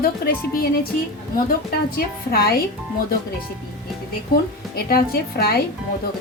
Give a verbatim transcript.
Modak recipe এনেছি। মোদকটা হচ্ছে fry modak recipe. এই যে দেখুন, এটা হচ্ছে ফ্রাই মোদক